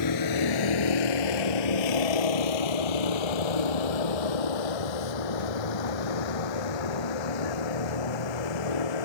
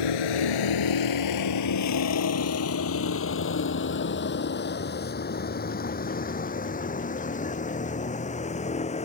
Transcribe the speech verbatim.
(no speech)